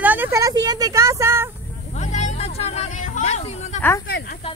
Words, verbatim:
¿Dónde está la siguiente casa? ¿Ah?